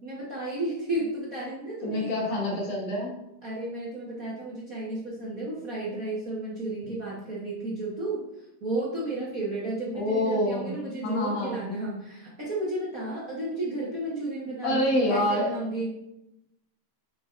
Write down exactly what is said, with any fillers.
मैं बता ही रही थी, तो बता रही थी ना तुम्हें तुम्हें। क्या खाना पसंद है? अरे मैंने तुम्हें बताया था मुझे चाइनीज पसंद है, वो फ्राइड राइस और मंचूरियन की बात कर रही थी जो तू, वो तो मेरा फेवरेट है। जब मैं तेरे घर पे आऊंगी ओ, ना मुझे हाँ हाँ जरूर हाँ। खिलाना। अच्छा मुझे बता, अगर मुझे घर पे मंचूरियन बनाना है अरे तो मैं कैसे यार, बनाऊंगी?